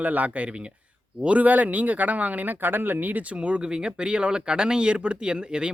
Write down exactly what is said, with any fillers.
Lock ஆயிருவீங்க. ஒருவேளை நீங்கள் கடன் வாங்கினீங்கன்னா கடனில் நீடித்து மூழ்குவீங்க. பெரிய அளவில் கடனை ஏற்படுத்தி எந்த எதையும்